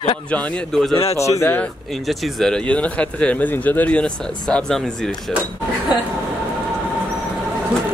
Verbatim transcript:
جام جهانی دو هزار و چهارده اینجا چیز داره، یه دونه خط قرمز اینجا داره، یه دونه سبز هم زیرش داره.